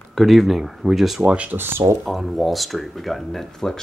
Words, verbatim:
Good evening. We just watched Assault on Wall Street. We got Netflix